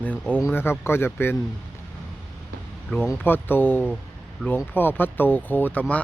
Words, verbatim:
หนึ่งองค์นะครับก็จะเป็นหลวงพ่อโตหลวงพ่อพระโตโคตมะ